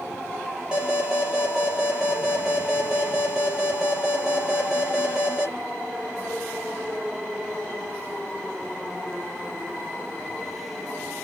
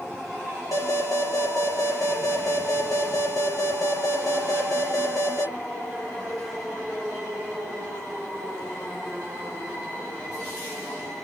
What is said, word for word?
(no speech)